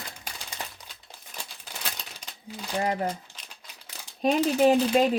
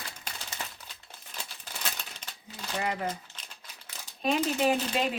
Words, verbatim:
Grab a handy dandy baby